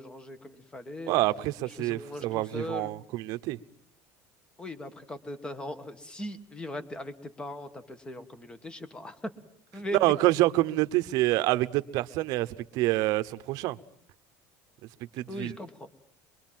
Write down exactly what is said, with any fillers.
ranger comme il fallait. Ouais, après, ça, c'est faut savoir vivre en communauté. Oui, mais après, quand t'es, si vivre avec tes parents, t'appelles ça vivre en communauté, je sais pas. Mais... Non, quand je dis en communauté, c'est avec d'autres personnes et respecter euh, son prochain. Respecter de oui, vie. Je comprends.